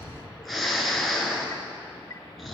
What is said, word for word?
(no speech)